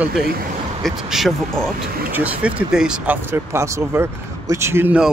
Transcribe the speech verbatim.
day, it's Shavuot, which is fifty days after Passover, which you know